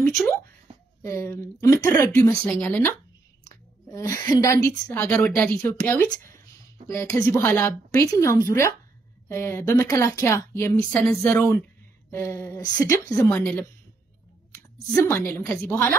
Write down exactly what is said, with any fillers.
የሚችሉ የምትረዱ ይመስለኛልና እንደ አንዲት ሀገር ወዳድ ኢትዮጵያዊት ከዚህ በኋላ በየትኛውም ዙሪያ በመከላከያ የሚሰነዘረውን ስድብ ዝም አንልም ዝም አንልም ከዚህ በኋላ